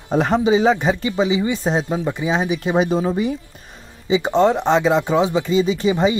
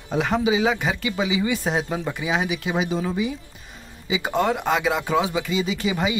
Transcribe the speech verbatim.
अल्हम्दुलिल्लाह घर की पली हुई सेहतमंद बकरियां हैं। देखिए भाई दोनों भी। एक और आगरा क्रॉस बकरी है, देखिए भाई